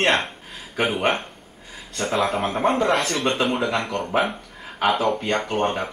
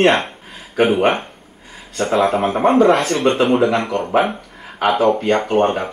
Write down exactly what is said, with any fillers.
Ya, kedua, setelah teman-teman berhasil bertemu dengan korban atau pihak keluarga